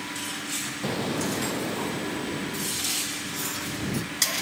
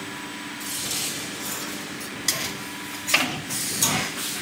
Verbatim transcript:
(no speech)